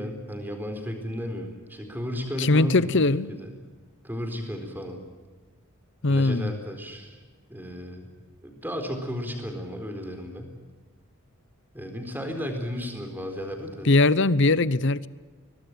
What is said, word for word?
Hani yabancı pek dinlemiyorum. İşte Kıvırcık Ali Kimin falan türküleri? dinliyorum bir de. Kıvırcık Ali falan. Necdet Hmm. Ertaş. Ee, daha çok Kıvırcık Ali ama öyle derim ben. Ee, bil- sen illa ki duymuşsundur bazı yerlerde de. Bir yerden bir yere giderken